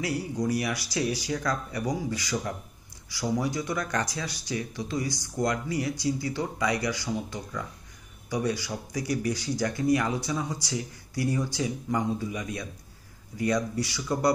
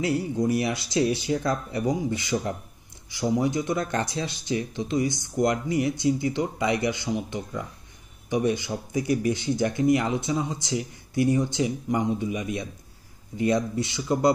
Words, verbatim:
গড়িয়ে আসছে Asia cup এবং বিশ্বকাপ। সময় যতটা কাছে আসছে ততই স্কোয়াড নিয়ে চিন্তিত টাইগার সমর্থকরা। তবে সবথেকে বেশি যাকে নিয়ে আলোচনা হচ্ছে তিনি হচ্ছেন মাহমুদুল্লাহ রিয়াদ। রিয়াদ বিশ্বকাপ